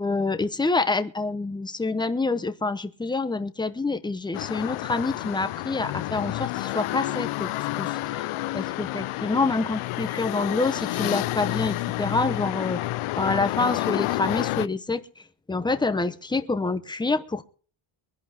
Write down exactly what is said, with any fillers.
Heu et tu sais, elle elle c'est une amie auss enfin, j'ai plusieurs amies cabines et j'ai c'est une autre amie qui m'a appris à à faire en sorte qu'il soit pas sec le couscous. Parce qu'effectivement, même quand tu fais cuire dans de l'eau, si tu le laves pas bien et cetera, genre, heu, bah, à la fin, soit il est cramé, soit il est sec et en fait, elle m'a expliqué comment le cuire pour